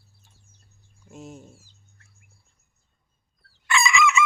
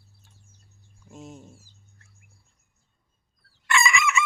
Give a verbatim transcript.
นี่